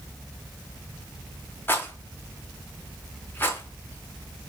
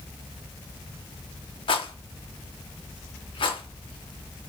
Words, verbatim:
(no speech)